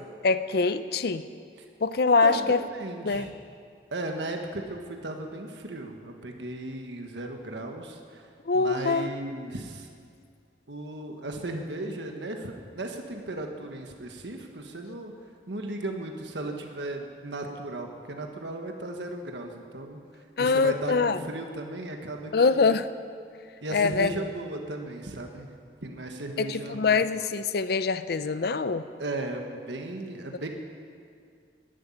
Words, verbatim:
É Kate? Porque lá acho que é, Depende. né? É, na época que eu fui tava bem frio. Eu peguei zero graus, Porra! mas o, a cerveja, nessa, nessa temperatura em específico, você não, não liga muito se ela tiver natural, porque natural vai estar zero graus. Então você Ah, vai estar tá. com frio também, acaba Aham. que. E a É, cerveja né? boa também, sabe? E não é É tipo cerveja. mais assim, cerveja artesanal? É bem, é bem